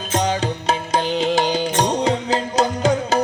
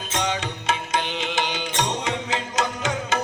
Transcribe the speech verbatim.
பாடும்